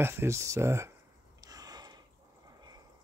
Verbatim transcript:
Beth is uh,